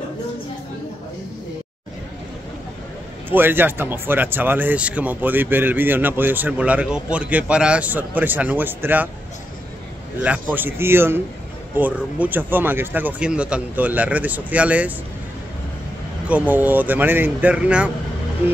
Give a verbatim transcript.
Pues ya estamos fuera, chavales. Como podéis ver, el vídeo no ha podido ser muy largo porque, para sorpresa nuestra, la exposición, por mucha fama que está cogiendo tanto en las redes sociales como de manera interna,